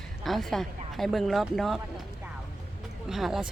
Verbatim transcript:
เอาซะให้เบิ่งรอบนอกมหาราช